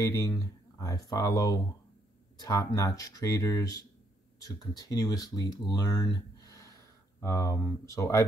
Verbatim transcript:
trading. I follow top-notch traders to continuously learn. Um, so I